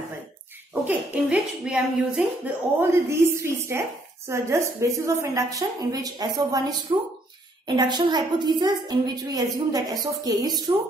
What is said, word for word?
example, okay, in which we are using the, all the, these three steps. So just basis of induction in which S of one is true, induction hypothesis in which we assume that S of k is true,